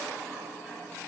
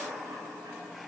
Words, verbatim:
(no speech)